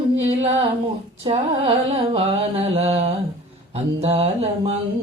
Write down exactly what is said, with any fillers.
ఇలా ముచ్చాల వానల అందాల మన్